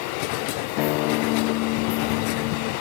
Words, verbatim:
(no speech)